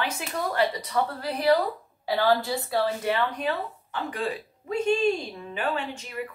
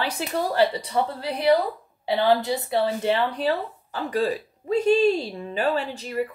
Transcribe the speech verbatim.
bicycle at the top of a hill and I'm just going downhill, I'm good. Wee-hee, no energy required.